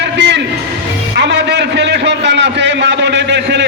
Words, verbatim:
আমাদের ছেলে সন্তান আছে, মা বোনেদের ছেলে